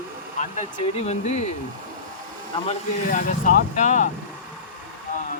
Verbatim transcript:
அந்த செடி வந்து நம்மளுக்கு அதை சாப்பிட்டா